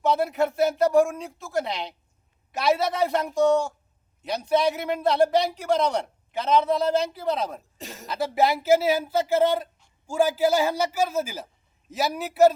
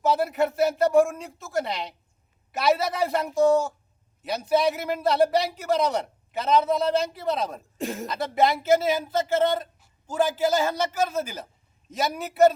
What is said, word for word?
उत्पादन खर्च यांचा भरून निघतो का नाही? कायदा काय सांगतो? यांचं ॲग्रीमेंट झालं बँके बरोबर, करार झाला बँके बरोबर. आता बँकेने यांचा करार पुरा केला, ह्यांना कर्ज दिलं, यांनी कर्ज